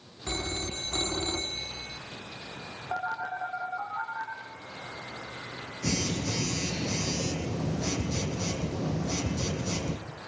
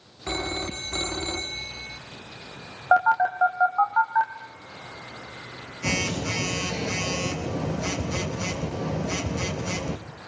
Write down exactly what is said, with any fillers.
(no speech)